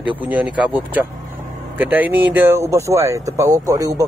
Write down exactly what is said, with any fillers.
Dia punya ni cover pecah. Kedai ni dia ubah suai, tempat rokok dia ubah